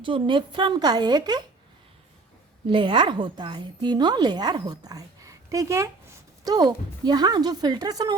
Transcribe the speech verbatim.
जो नेफ्रॉन का एक लेयर होता है, तीनों लेयर होता है। ठीक है, तो यहाँ जो फिल्ट्रेशन